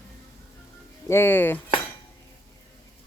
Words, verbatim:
เออ